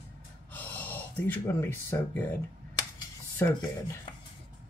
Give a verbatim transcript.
Oh, these are going to be so good. So good.